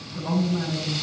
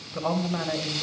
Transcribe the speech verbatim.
Mau gimana nih?